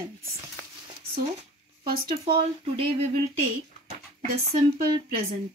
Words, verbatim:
So first of all, today we will take the simple present